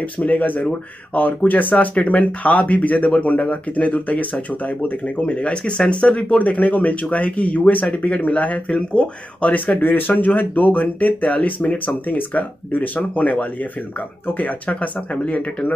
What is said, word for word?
Tips मिलेगा जरूर, और कुछ ऐसा स्टेटमेंट था भी विजय देवरकोंडा का, कितने दूर तक ये सच होता है वो देखने को मिलेगा। इसकी सेंसर रिपोर्ट देखने को मिल चुका है कि यूए सर्टिफिकेट मिला है फिल्म को, और इसका ड्यूरेशन जो है दो घंटे तैंतालीस मिनट समथिंग इसका ड्यूरेशन होने वाली है फिल्म का। ओके, अच्छा खासा फैमिली एंटरटेनर